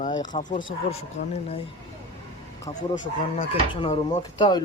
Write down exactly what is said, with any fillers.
কাপড় সাপড় শুকানি নাই, কাপড়ও শুকান না, কিচ্ছু না, রুমও কিতা